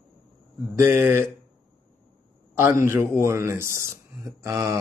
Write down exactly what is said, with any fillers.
the Andrew Holness. Um,